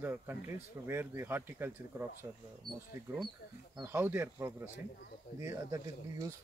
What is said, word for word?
the countries where the horticultural crops are uh, mostly grown and how they are progressing. The, uh, that will be useful.